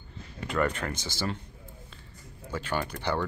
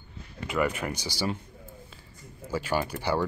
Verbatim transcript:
drivetrain system, electronically powered.